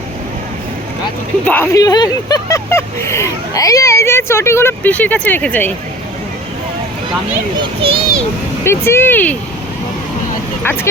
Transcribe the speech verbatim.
ভাবি বলেন এই যে এই যে চটিগুলো পিসির কাছে রেখে যাই। পিচি আজকে